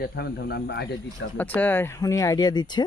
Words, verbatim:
আচ্ছা উনি আইডিয়া দিচ্ছে।